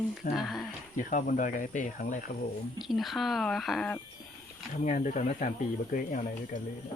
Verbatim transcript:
นะคะกินข้าวบนดอยกับไอเป้ครั้งแรกครับผมกินข้าวอะค่ะทำงานด้วยกันมาสามปีบ่เคยแอวไหนด้วยกันเลย